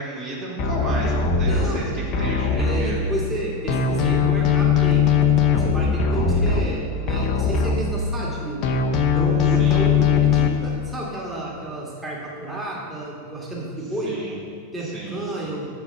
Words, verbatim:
Moída nunca mais, não tem receita que tem jogo. É, depois você pesquisa aí no mercado tem. Você vai ver como que é. É não sei se é questão da sadia. Então, sabe aquela, aquelas carnes paturadas, acho que é do boi? Tem picanha.